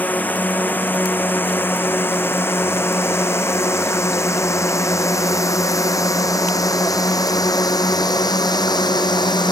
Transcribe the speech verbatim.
(no speech)